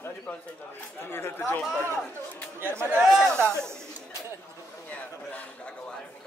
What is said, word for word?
Ano di Francis ito? Ang ilo to joke. German accent ah.